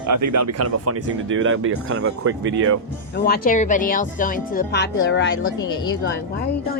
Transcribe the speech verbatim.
I think that'll be kind of a funny thing to do. That'll be a kind of a quick video. And watch everybody else going to the popular ride looking at you going, why are you going